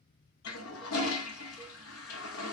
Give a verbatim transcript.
(no speech)